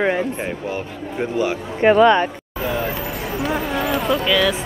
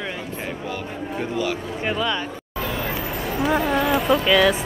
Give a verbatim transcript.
Okay, well, good luck. Good luck. Uh, ah, focus.